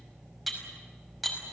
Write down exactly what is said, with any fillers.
(no speech)